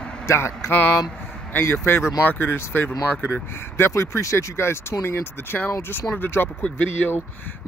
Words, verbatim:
dot com and your favorite marketer's favorite marketer. Definitely appreciate you guys tuning into the channel. Just wanted to drop a quick video.